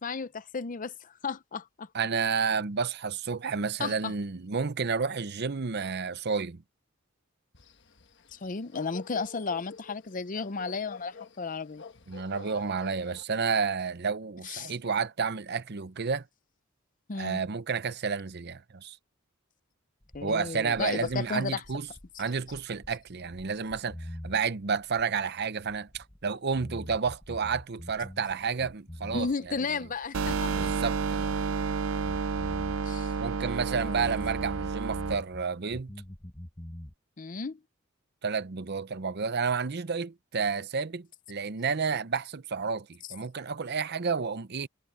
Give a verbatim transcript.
تسمعني وتحسدني بس. انا بصحى الصبح مثلا، ممكن اروح الجيم آه، صايم. طيب انا ممكن اصلا لو عملت حركه زي دي يغمى عليا وانا رايحه اركب العربيه. انا بيغمى عليا، بس انا لو صحيت وقعدت اعمل اكل وكده امم. آه، ممكن اكسل انزل يعني. بس هو اصل انا اوكي، لا بقى يبقى كده لازم تنزل عندي احسن طقوس خالص. عندي طقوس في الاكل، يعني لازم مثلا ابقى قاعد بتفرج على حاجه، فانا لو قمت وطبخت وقعدت واتفرجت على حاجه م- خلاص تنام يعني. بقى. بالظبط. ممكن مثلا بقى لما ارجع من الجيم افطر بيض، امم. ثلاث بيضات اربع بيضات. انا ما عنديش دايت آه، ثابت، لان انا بحسب سعراتي، فممكن اكل اي حاجه واقوم ايه